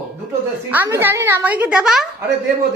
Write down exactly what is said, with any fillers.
দুটো আমি জানি না, আমাকে কি দেবা? আরে দেবো।